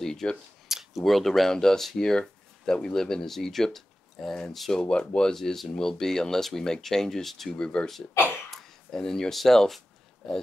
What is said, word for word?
Egypt. The world around us here that we live in is Egypt, and so what was, is, and will be, unless we make changes to reverse it. And in yourself,